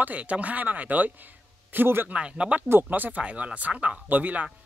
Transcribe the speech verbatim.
có thể trong hai ba ngày tới thì vụ việc này nó bắt buộc nó sẽ phải gọi là sáng tỏ, bởi vì là